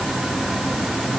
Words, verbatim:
(no speech)